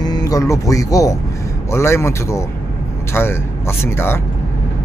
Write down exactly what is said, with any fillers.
걸로 보이고 얼라이먼트도 잘 맞습니다.